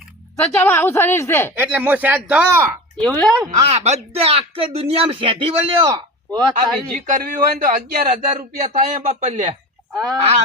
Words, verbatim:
સચામાં આવું શરીર છે એટલે મો સેજ ધો એવું એમ હા બધે આખી દુનિયામાં સેધી વળ્યો આ બીજી કરવી હોય ને તો અગિયાર હજાર રૂપિયા થાય બાપલ્યા.